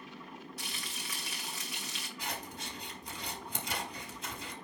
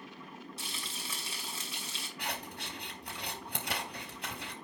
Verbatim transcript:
(no speech)